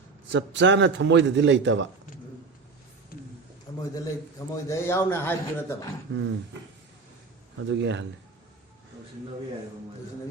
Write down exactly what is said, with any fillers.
chap chana thamoi da di leitaba thamoi da lei thamoi da yauna haibdu nataba um adugi hal